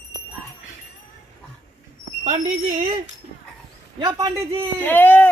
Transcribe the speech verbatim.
पंडित जी, या पंडित जी।